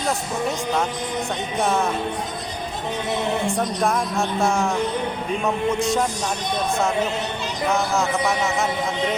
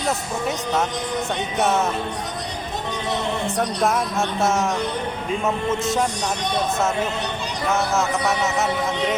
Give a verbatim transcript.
Las protesta sa ika isandaan at uh, limamput siyam na anibersaryo ng uh, kapanakan ni Andres.